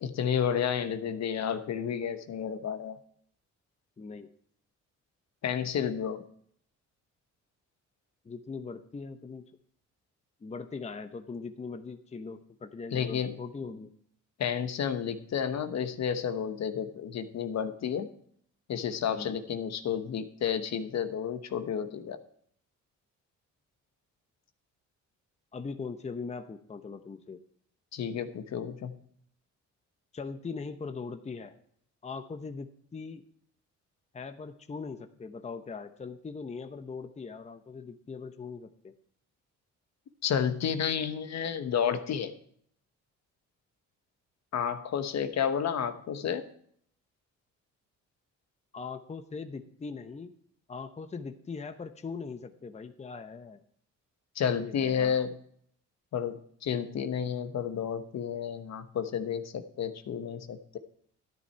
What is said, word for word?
इतनी बढ़िया हिंट दे दी यार, फिर भी गैस नहीं कर पा रहा। नहीं, पेंसिल ब्रो। जितनी बढ़ती है उतनी बढ़ती कहाँ है, तो तुम जितनी मर्जी छीलो कट जाएगी, लेकिन छोटी होगी। पेन से हम लिखते हैं ना, तो इसलिए ऐसा बोलते हैं कि जितनी बढ़ती है इस हिसाब से, लेकिन उसको लिखते हैं छीलते हैं तो वो छोटी होती जाती। अभी कौन सी, अभी मैं पूछता हूँ चलो तुमसे। ठीक है, पूछो पूछो। चलती नहीं पर दौड़ती है, आंखों से दिखती है पर छू नहीं सकते, बताओ क्या है। चलती तो नहीं है पर दौड़ती है, और आंखों से दिखती है पर छू नहीं सकते। चलती नहीं है, दौड़ती है, आंखों से, क्या बोला, आंखों से, आंखों से दिखती नहीं, आंखों से दिखती है पर छू नहीं सकते, भाई क्या है। चलती है पर चलती नहीं है पर दौड़ती है, आंखों से देख सकते छू नहीं सकते।